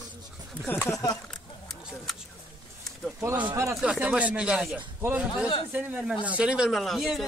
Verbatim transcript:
Kolonun parasını sen vermen lazım. Kolonun parasını senin vermen lazım. Senin vermen lazım.